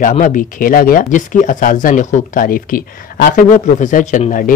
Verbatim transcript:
Drama भी खेला गया जिसकी असातिज़ा ने खूब तारीफ की। आखिर में प्रोफेसर चंदा डे